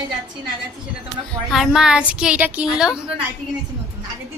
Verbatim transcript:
যাচ্ছি না যাচ্ছি সেটা তোমরা পরে। আর মা আজকে এটা কিনলো, দুটো নাইটি কিনেছি নতুন। আগের দিন